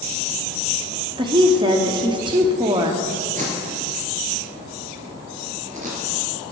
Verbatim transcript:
But he said that she's too poor.